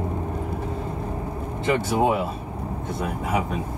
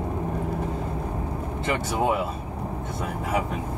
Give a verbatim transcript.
jugs of oil, because I have been